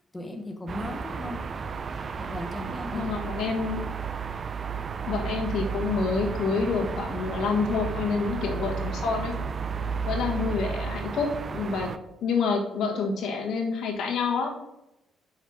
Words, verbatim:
Tụi em thì cũng nói không? Vợ chồng em không? Bọn em Bọn em thì cũng mới cưới được khoảng một năm thôi, nên kiểu vợ chồng son ấy vẫn đang vui vẻ hạnh phúc, và nhưng mà vợ chồng trẻ nên hay cãi nhau lắm.